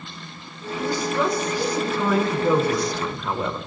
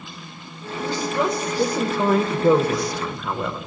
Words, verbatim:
Stress isn't going to go this time, however.